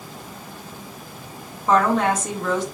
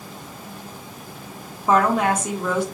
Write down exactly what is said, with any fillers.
Barnell Massey, Rose